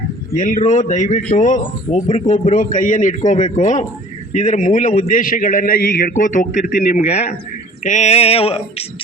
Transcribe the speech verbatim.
ಎಲ್ಲರೂ ದಯವಿಟ್ಟು ಒಬ್ರಿಗೊಬ್ರು ಕೈಯನ್ನು ಇಟ್ಕೋಬೇಕು. ಇದರ ಮೂಲ ಉದ್ದೇಶಗಳನ್ನು ಈಗ ಹೇಳ್ಕೋತ ಹೋಗ್ತಿರ್ತೀನಿ ನಿಮಗೆ. ಏ